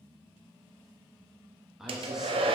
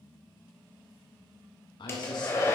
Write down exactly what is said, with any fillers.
I suspect